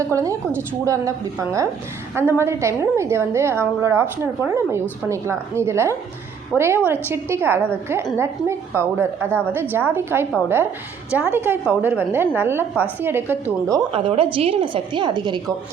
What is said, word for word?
குழந்தைங்க கொஞ்சம் சூடாக இருந்தால் குடிப்பாங்க. அந்த மாதிரி டைமில் நம்ம இதை வந்து அவங்களோட ஆப்ஷனல் போல் நம்ம யூஸ் பண்ணிக்கலாம். இதில் ஒரே ஒரு சிட்டிகை அளவுக்கு நட்மெக் பவுடர், அதாவது ஜாதிக்காய் பவுடர். ஜாதிக்காய் பவுடர் வந்து நல்ல பசி எடுக்க தூண்டும், அதோட ஜீரண சக்தியை அதிகரிக்கும்.